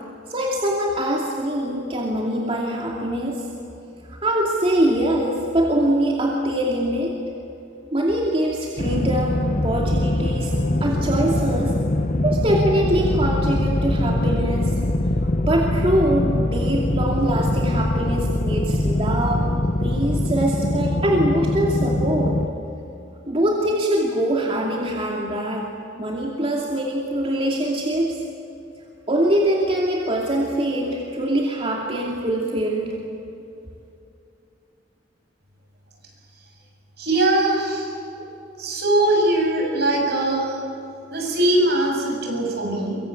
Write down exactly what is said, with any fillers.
So, if someone asks me, can money buy happiness? I would say yes, but only up to a limit. Money gives freedom, opportunities, and choices, which definitely contribute to happiness. But true, deep, long lasting happiness needs love, peace, respect, and emotional support. Both things should go hand in hand, right? Money plus meaningful relationships. Only then can a person feel truly happy and fulfilled. Here, so here, like uh, the same answer too for me.